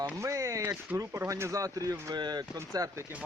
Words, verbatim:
Ми, як група організаторів концерту, який